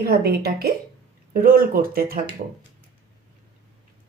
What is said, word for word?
এভাবে এটাকে রোল করতে থাকবো।